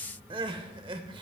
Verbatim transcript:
(no speech)